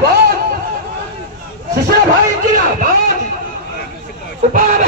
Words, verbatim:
शिशिर भाई जिंदाबाद।